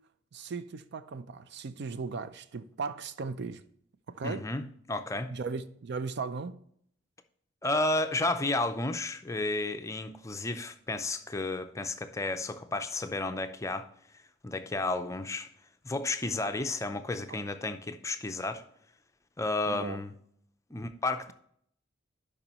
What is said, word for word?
Sítios para acampar, sítios legais, tipo parques de campismo, ok? Uhum, ok. Já viste, já viste algum? Ah, já vi alguns, e, e inclusive penso que, penso que até sou capaz de saber onde é que há, onde é que há alguns. Vou pesquisar isso, é uma coisa que ainda tenho que ir pesquisar. Boa. Um parque